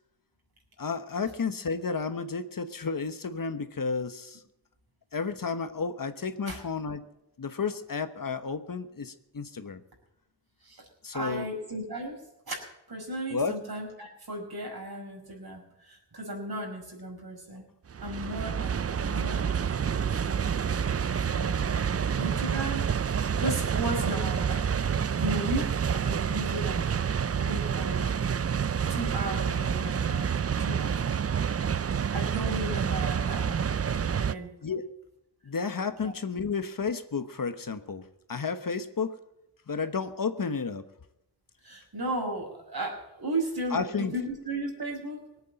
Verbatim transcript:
I, I can say that I'm addicted to Instagram because every time I o- I take my phone, I the first app I open is Instagram. I So sometimes, personally, what? sometimes I forget I have Instagram because I'm not an Instagram person. I'm not like Instagram. Just once in a while, like in a week, I can do like maybe like two hours on it and then do my phone. I don't remember that again. Yeah, that happened to me with Facebook, for example. I have Facebook, but I don't open it up. No, uh, we still I do think people still use Facebook?